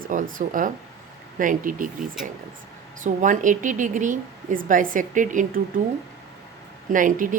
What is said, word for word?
also a ninety degrees angles. So one hundred eighty degree is bisected into two ninety